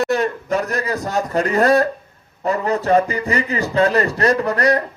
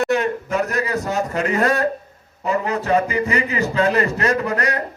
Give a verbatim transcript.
दर्जे के साथ खड़ी है और वो चाहती थी कि पहले स्टेट बने